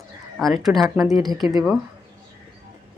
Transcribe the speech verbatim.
আর একটু ঢাকনা দিয়ে ঢেকে দেব।